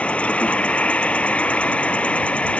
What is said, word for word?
(no speech)